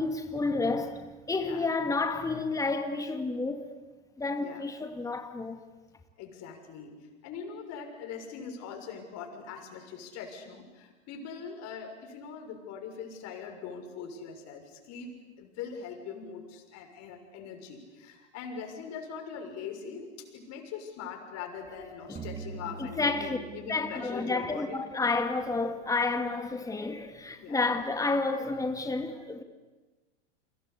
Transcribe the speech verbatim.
needs full rest. If we are not feeling like we should move, then we Yeah. should not move. Exactly. And you know that resting is also important as much as stretch, no? People, uh, if you know the body feels tired, don't force yourself. Sleep will help your moods and en- energy. And resting does not you're lazy, it makes you smart rather than you know stretching off and Exactly, giving giving pressure exactly. to your That is body. what I was. Al- I am also saying Yeah. that I also mentioned